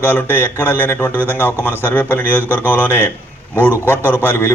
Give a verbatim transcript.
ఎక్కడ లేనటువంటి విధంగా ఒక మన సర్వేపల్లి నియోజకవర్గంలోనే మూడు కోట్ల రూపాయలు